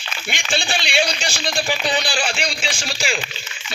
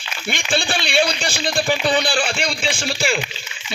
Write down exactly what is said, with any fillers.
మీ తల్లిదండ్రులు ఏ ఉద్దేశంతో పంపి ఉన్నారో అదే ఉద్దేశంతో